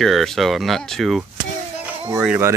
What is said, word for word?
here, so I'm not too worried about it.